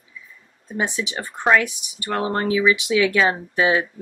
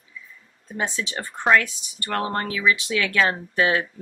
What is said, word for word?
The message of Christ dwell among you richly. Again, the